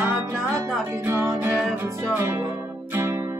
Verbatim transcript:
Knock, knock, knocking on heaven's door.